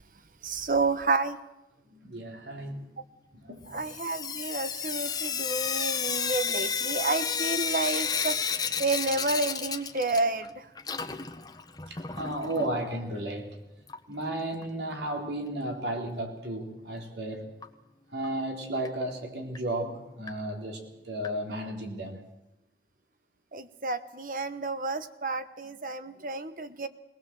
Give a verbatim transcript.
So, hi. Yeah, hi. I have been absolutely doing email lately. I feel like a never ending thread. Uh, oh, I can relate. Mine have been uh, piling up too, I swear. Uh, it's like a second job, uh, just uh, managing them. Exactly. And the worst part is I'm trying to get